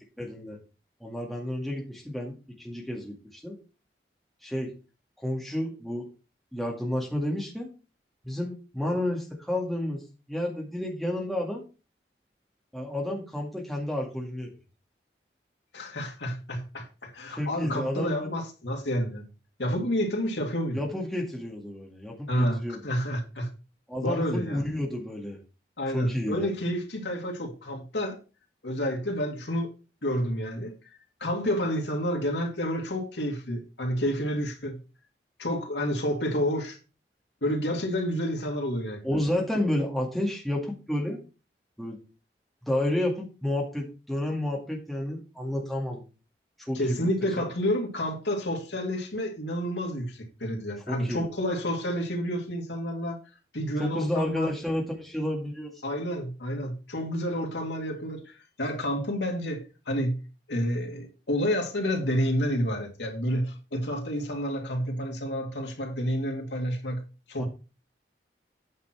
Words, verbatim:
Gitmediğinde. Onlar benden önce gitmişti. Ben ikinci kez gitmiştim. Şey, komşu bu yardımlaşma demişken bizim Marmaris'te kaldığımız yerde direkt yanında adam adam kampta kendi alkolünü yapıyor. Abi kampta da yapmaz. Nasıl yani? Yapıp mı getirmiş, yapıyor mu? Yapıp getiriyordu böyle. Yapıp getiriyordu. Adam full yani. Uyuyordu böyle. Aynen. Çok iyi. Böyle yani. Keyifçi tayfa çok. Kampta özellikle ben şunu gördüm yani. Kamp yapan insanlar genellikle böyle çok keyifli. Hani keyfine düşkün. Çok hani sohbeti hoş. Böyle gerçekten güzel insanlar oluyor yani. O zaten böyle ateş yapıp böyle, böyle daire yapıp muhabbet, dönen muhabbet yani anlatamam. Çok kesinlikle katılıyorum. Kampta sosyalleşme inanılmaz yüksek derecede. Çok, yani çok kolay sosyalleşebiliyorsun insanlarla. Bir güven çok hızlı arkadaşlarla tanışılabiliyorsun. Aynen, aynen. Çok güzel ortamlar yapılır. Yani kampın bence hani e, olay aslında biraz deneyimden ibaret. Yani böyle etrafta insanlarla, kamp yapan insanlarla tanışmak, deneyimlerini paylaşmak, son